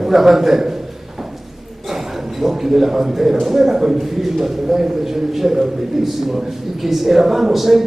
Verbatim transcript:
Una pantera, gli occhi della pantera, com'era quel film, eccetera, eccetera, bellissimo, che eravamo sempre